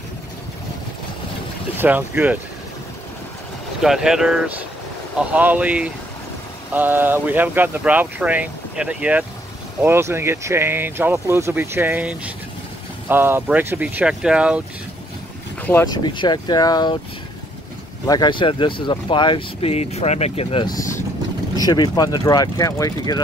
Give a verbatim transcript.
It sounds good. It's got headers, a Holley. Uh, we haven't gotten the valve train in it yet. Oil's going to get changed. All the fluids will be changed. Uh, brakes will be checked out. Clutch will be checked out. Like I said, this is a five-speed Tremec in this. Should be fun to drive. Can't wait to get it.